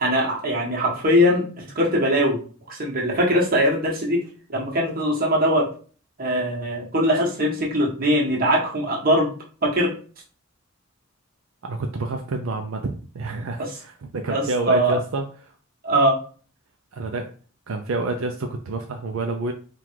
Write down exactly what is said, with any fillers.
انا يعني حرفيا افتكرت بلاوي، اقسم بالله. فاكر لسه ايام الدرس دي لما كان استاذ اسامه دوت آه كل حصه يمسك له اتنين يدعكهم ضرب، فاكر؟ انا كنت بخاف منه عامه. بس ده يا كان في اوقات يا اسطى اسطى. اه. انا ده كان في اوقات يا اسطى كنت بفتح موبايل ابويا